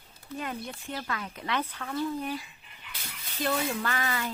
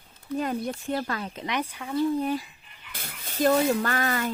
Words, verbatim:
เนี่ยนี่จะเชื่อไปcái nái sắm nha chiêu dùm mai